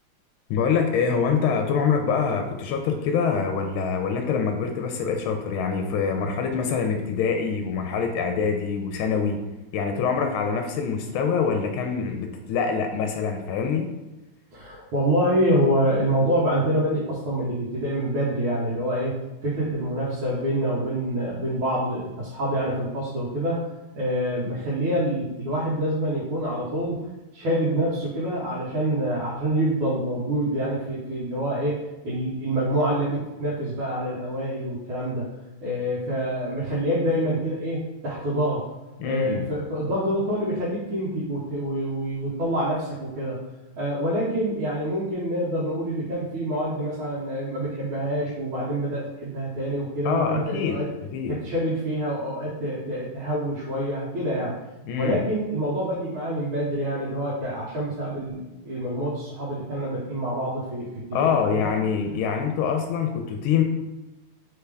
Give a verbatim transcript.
بقول لك ايه، هو انت طول عمرك بقى كنت شاطر كده ولا ولا انت لما كبرت بس بقيت شاطر؟ يعني في مرحلة مثلا ابتدائي ومرحلة اعدادي وثانوي، يعني طول عمرك على نفس المستوى ولا كان بتتلقلق مثلا؟ فاهمني؟ والله هو الموضوع بقى عندنا بادئ اصلا من الابتدائي من بدري، يعني اللي هو ايه فكره المنافسه بيننا وبين بين بعض اصحاب يعني في الفصل وكده. آه، مخليه ال- الواحد لازم أن يكون على طول شادد نفسه كده علشان عشان يفضل موجود، يعني في في اللي هو ايه ال- المجموعه التي بتتنافس بقى على الاوائل والكلام ده. آه، فمخلياك دايما كده ايه تحت ضغط. آه، ف- امم. فالضغط ده هو اللي بيخليك تنتج وت- و- و- وتطلع نفسك وكده. آه، ولكن يعني ممكن نقدر نقول اللي كان في مواد مثلا ما بتحبهاش وبعدين بدأت تحبها تاني وكده، اه، وكان في اوقات اكيد اكيد. تتشدد فيها واوقات ت- ت- تهون شويه كده يعني. ولكن امم. الموضوع بادئ معايا من بدري، يعني اللي هو ك- عشان بسبب ال- مجموعه الصحاب اللي كنا بادئين مع بعض في في ابتدائي اه، وكده. يعني يعني انتوا اصلا كنتوا تيم؟